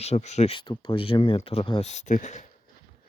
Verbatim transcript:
Muszę przyjść tu po ziemię trochę z tych